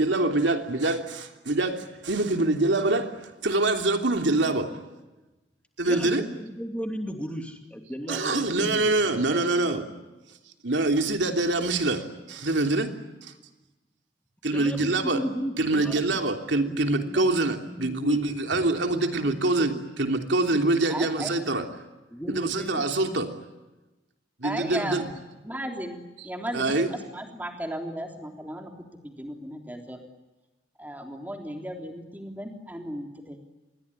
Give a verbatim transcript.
jellaba bijak bijak bijak ibe ki bene jellaba rek fi xabar fi kullu jellaba tedere no no no no no no no you see that there are mushkila tedere كلمة جلابة كلمة جلابة كلمة كوزنة أقول أقول ده كلمة كوزنة كلمة كوزنة قبل جاء جاء مسيطرة أنت مسيطر على السلطة مازن يا مازن أسمع أسمع كلام ده أسمع كلام أنا كنت في الجنوب هناك أزور ممكن يجاب يمتين بن أنا كده